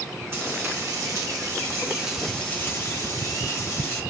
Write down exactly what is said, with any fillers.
(no speech)